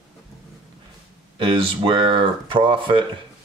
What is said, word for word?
is where profit